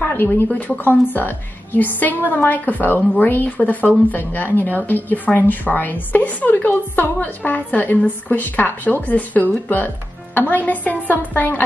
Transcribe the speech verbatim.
Apparently when you go to a concert, you sing with a microphone, rave with a foam finger, and you know, eat your french fries. This would have gone so much better in the squish capsule because it's food, but am I missing something?